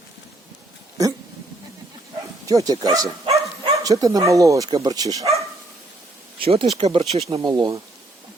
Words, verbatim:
Тьотя Кася, чого ти на малого шкабарчиш? Чого ти шкабарчиш на малого?